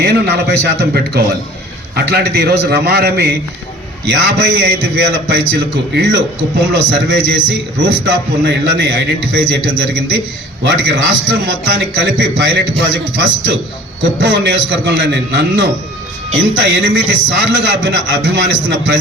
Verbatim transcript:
నేను నలభై శాతం పెట్టుకోవాలి. అట్లాంటిది ఈరోజు రమారమి యాభై ఐదు వేల పైచిలకు ఇళ్ళు కుప్పంలో సర్వే చేసి రూఫ్ టాప్ ఉన్న ఇళ్ళని ఐడెంటిఫై చేయడం జరిగింది. వాటికి రాష్ట్రం మొత్తానికి కలిపి పైలట్ ప్రాజెక్ట్ ఫస్ట్ కుప్పం నియోజకవర్గంలోని నన్ను ఇంత ఎనిమిది సార్లుగా అభిమానిస్తున్న ప్రజలు